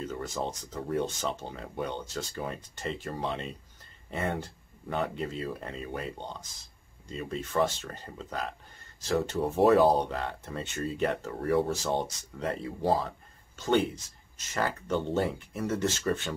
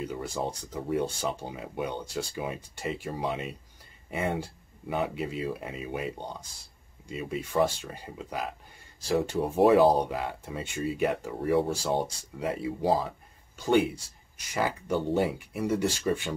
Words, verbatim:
the results that the real supplement will. It's just going to take your money and not give you any weight loss. You'll be frustrated with that. So to avoid all of that, to make sure you get the real results that you want, please check the link in the description